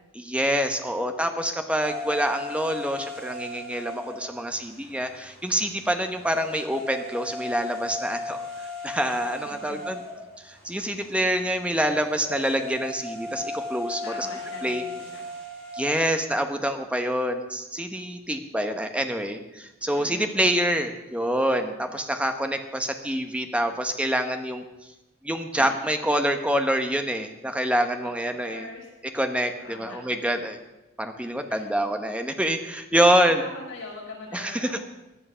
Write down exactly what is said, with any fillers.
Yes, oo. Tapos kapag wala ang lolo siyempre nangingielam ako dun sa mga C D niya. Yung C D pa nun yung parang may open close, yung may lalabas na ano, na ano nga tawag dun? Yung C D player niya yung may lalabas na lalagyan ng C D ta's iko-close mo ta's Tama, magpe-play. tama. Yes, naabutan ko pa yun. C D tape ba yun? Ah, anyway, so C D player, yun. Tapos naka-connect pa sa T V tapos kailangan yung yung jack may color-color yun, eh, na kailangan mong i-ano, eh, i-connect, 'di ba? Oh my God, eh, parang feeling ko tanda ko na. Anyway, yun. Wag ka mag-alala, wag ka mag-alala.